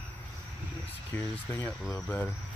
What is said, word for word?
Secure this thing up a little better.